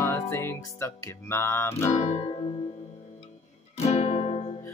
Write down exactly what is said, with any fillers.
Things stuck in my mind.